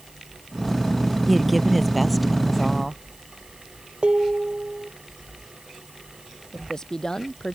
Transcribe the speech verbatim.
He had given his best to Mazal. If this be done,